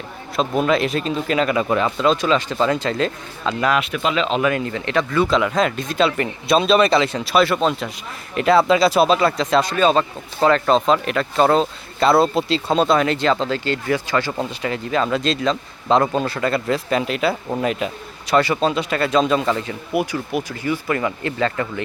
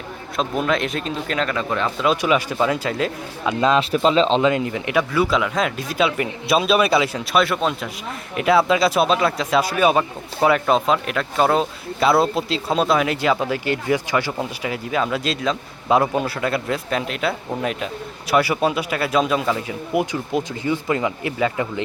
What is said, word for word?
সব বোনরা এসে কিন্তু কেনাকাটা করে, আপনারাও চলে আসতে পারেন চাইলে, আর না আসতে পারলে অনলাইনে নেবেন। এটা ব্লু কালার, হ্যাঁ, ডিজিটাল প্রিন্ট, জমজমের কালেকশন, ছয়শো পঞ্চাশ। এটা আপনার কাছে অবাক লাগতেছে, আসলে অবাক করা একটা অফার। এটা কারো কারো প্রতি ক্ষমতা হয় নাই যে আপনাদেরকে এই ড্রেস ছয়শো পঞ্চাশ টাকায় দিবে। আমরা যে দিলাম বারো পনেরোশো টাকার ড্রেস, প্যান্ট এটা, অন্য এটা, ছয়শো পঞ্চাশ টাকায় জমজম কালেকশন, প্রচুর প্রচুর হিউজ পরিমাণ। এই ব্ল্যাকটা হলে